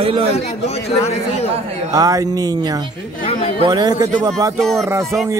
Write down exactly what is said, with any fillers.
Ay, niña, por eso es que tu papá tuvo razón.